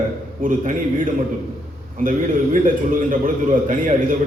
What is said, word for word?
ஒரு தனி வீடு மட்டும் அந்த வீடு வீட்டை சொல்லுகின்ற பொழுது ஒரு தனியார் இதை